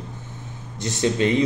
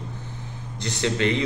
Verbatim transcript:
de C P I,